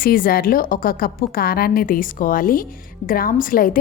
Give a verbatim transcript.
Mixie జార్లో ఒక cup కారాన్ని తీసుకోవాలి. గ్రామ్స్లో అయితే